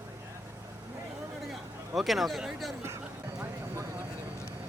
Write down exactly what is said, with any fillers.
ஓகேண்ணா ஓகே